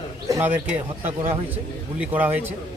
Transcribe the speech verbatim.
ওনাদেরকে হত্যা করা হয়েছে, গুলি করা হয়েছে।